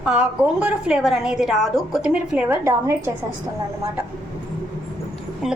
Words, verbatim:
ఆ గోంగూర ఫ్లేవర్ అనేది రాదు, కొత్తిమీర ఫ్లేవర్ డామినేట్ చేసేస్తుంది అన్నమాట.